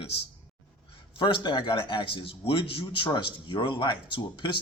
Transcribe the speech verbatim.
this. First thing I gotta ask is, would you trust your life to a pistol